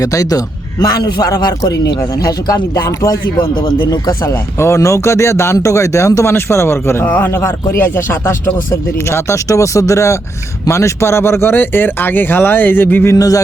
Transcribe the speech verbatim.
তাই তো মানুষ পারাপার করি নেই বাজান হ্যাঁ আমি ধান টোয়াইছি বন্ধ বন্ধ নৌকা চালায় ও নৌকা দিয়ে ধান টোকাইতো এখন তো মানুষ পারাপার করে পার করি আইছে সাতাশটা বছর ধরে সাতাশটা বছর ধরে মানুষ পারাপার করে এর আগে খালায় এই যে বিভিন্ন